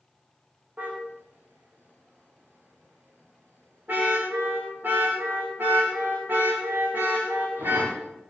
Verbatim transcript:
(no speech)